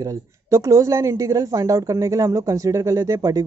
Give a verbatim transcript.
तो close line integral find out करने के लिए हम लोग कंसीडर कर लेते हैं पर्टिकुलर